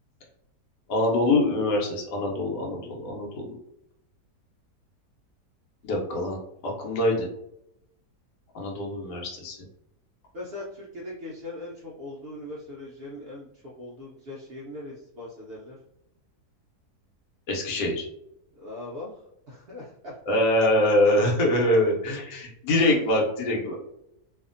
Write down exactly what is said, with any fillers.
Anadolu Üniversitesi. Anadolu, Anadolu, Anadolu. Bir dakika lan. Aklımdaydı. Anadolu Üniversitesi. Mesela Türkiye'de gençlerin en çok olduğu, üniversite öğrencilerinin en çok olduğu güzel şehir neresi bahsederler? Eskişehir. Aa bak. Eee direkt bak, direkt bak.